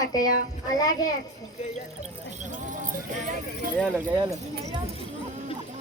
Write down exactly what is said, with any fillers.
అక్కయ్య అలాగే